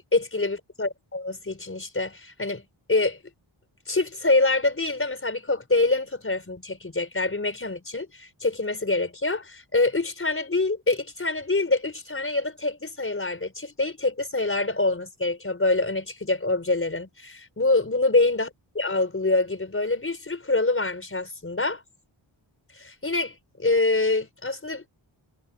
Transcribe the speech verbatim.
Etkili bir fotoğraf olması için işte hani e, çift sayılarda değil de mesela bir kokteylin fotoğrafını çekecekler bir mekan için çekilmesi gerekiyor. E, üç tane değil, e, iki tane değil de üç tane ya da tekli sayılarda, çift değil tekli sayılarda olması gerekiyor böyle öne çıkacak objelerin. Bu bunu beyin daha iyi algılıyor gibi böyle bir sürü kuralı varmış aslında. Yine e, aslında